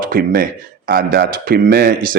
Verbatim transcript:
Queen May, and that Queen May is